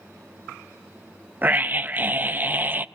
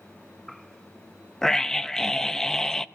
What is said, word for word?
(no speech)